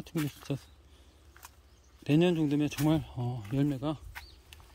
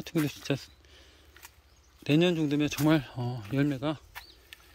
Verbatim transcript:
친구들 진짜 내년 정도면 정말 어, 열매가